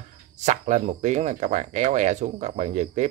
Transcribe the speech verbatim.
sặc lên một tiếng là các bạn kéo e xuống, các bạn giật tiếp